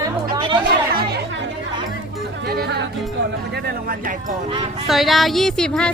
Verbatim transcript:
หมูน้อยด้วยนะคะเดี๋ยวเดี๋ยวเรากินก่อนแล้วก็จะได้รางวัลใหญ่ก่อนซอยดาวยี่สิบห้า